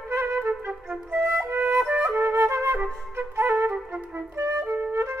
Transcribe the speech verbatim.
(no speech)